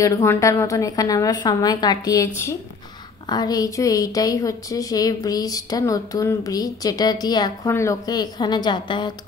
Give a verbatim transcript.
দেড় ঘন্টার মতন এখানে আমরা সময় কাটিয়েছি। আর এই যে এইটাই হচ্ছে সেই ব্রিজটা, নতুন ব্রিজ যেটা দিয়ে এখন লোকে এখানে যাতায়াত